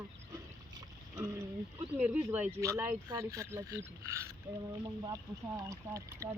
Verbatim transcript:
कोथिंबीर भिजवायची, लाईट साडेसातला यायची, त्याच्यामुळे मग बापू सहा सात साडे